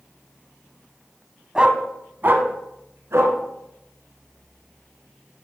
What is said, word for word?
(no speech)